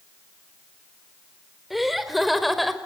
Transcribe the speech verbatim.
(no speech)